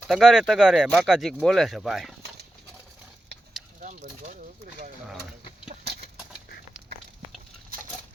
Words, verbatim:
તગારે તગારે બાકાજી બોલે છે ભાઈ.